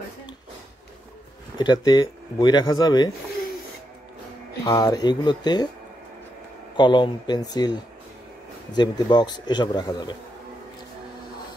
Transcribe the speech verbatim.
এটাতে বই রাখা যাবে, আর এগুলোতে কলম, পেন্সিল, জ্যামিতি বক্স এসব রাখা যাবে।